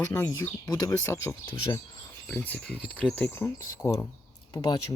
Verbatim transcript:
Можна їх буде висаджувати вже. В принципі, відкритий ґрунт скоро. Побачимо.